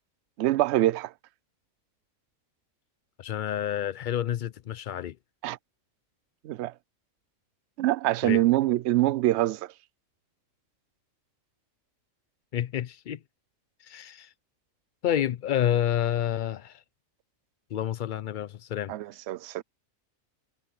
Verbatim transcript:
ليه البحر بيضحك؟ عشان الحلوة نزلت تتمشى عليه. لا، عشان ليه؟ الموج الموج بيهزر. ماشي. طيب آه... اللهم صل على النبي عليه الصلاة والسلام. عليه الصلاة والسلام.